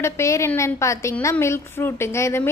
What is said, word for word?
இதோட பேர் என்னன்னு பார்த்தீங்கன்னா மில்க் ஃப்ரூட்டுங்க. இந்த